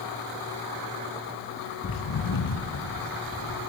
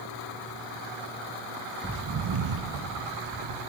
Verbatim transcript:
(no speech)